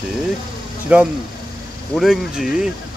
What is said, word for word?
지난 고랭지